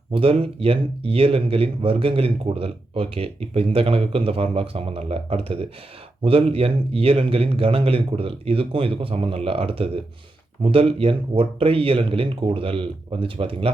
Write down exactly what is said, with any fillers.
முதல் எண் இயல் எண்களின் வர்க்கங்களின் கூடுதல். ஓகே, இப்போ இந்த கணக்குக்கும் இந்த ஃபார்முலாவுக்கு சம்மந்தம் இல்லை. அடுத்தது முதல் எண் இயல் எண்களின் கணங்களின் கூடுதல். இதுக்கும் இதுக்கும் சம்மந்தம் இல்லை. அடுத்தது முதல் எண் ஒற்றை இயல் எண்களின் கூடுதல் வந்துச்சு பார்த்தீங்களா.